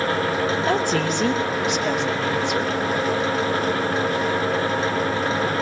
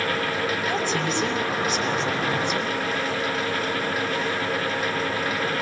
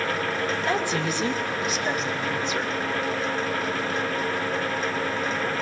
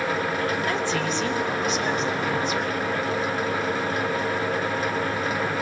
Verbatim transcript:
That's easy, this guy's an answer.